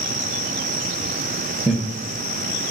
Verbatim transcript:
(no speech)